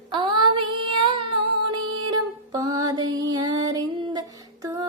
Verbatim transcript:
ஆவியல்லோ நீரும் பாதை அறிந்த